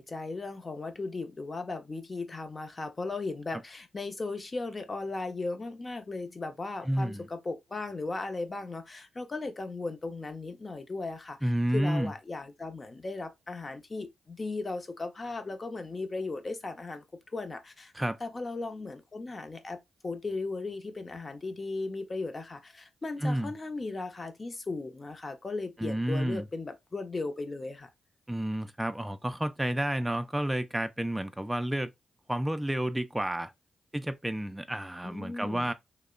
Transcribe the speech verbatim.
ใจเรื่องของวัตถุดิบหรือว่าแบบวิธีทำอะค่ะเพราะเราเห็นแบบครับใน โซเชียล ในออนไลน์เยอะมากๆเลยที่แบบว่าความอืมสกปรกบ้างหรือว่าอะไรบ้างเนาะเราก็เลยกังวลตรงนั้นนิดหน่อยด้วยอะค่ะอืคือเรามอะอยากจะเหมือนได้รับอาหารที่ดีต่อสุขภาพแล้วก็เหมือนมีประโยชน์ได้สารอาหารครบถ้วนน่ะครับแต่พอเราลองเหมือนค้นหาในแอปฟูดดิลิเวอรีที่เป็นอาหารดีๆมีประโยชน์อะค่ะมันจะอืมค่อนข้างมีราคาที่สูงอะค่ะก็เลยเปอืลี่ยนตัวม เลือกเป็นแบบรวดเร็วไปเลยค่ะอืมครับอ๋อก็เข้าใจได้เนาะก็เลยกลายเป็นเหมือนกับว่าเลือกความรวดเร็วดีกว่าที่จะเป็นอ่าอืเหมือนกับมว่า